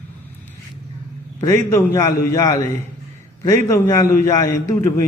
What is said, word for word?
Break the Yalu Yari, break the Yalu Yari, and do the